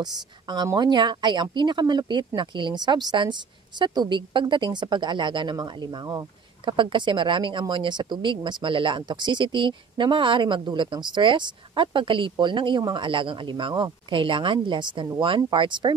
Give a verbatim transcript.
Ang ammonia ay ang pinakamalupit na killing substance sa tubig pagdating sa pag-aalaga ng mga alimango. Kapag kasi maraming ammonia sa tubig, mas malala ang toxicity na maaari magdulot ng stress at pagkalipol ng iyong mga alagang alimango. Kailangan less than one parts per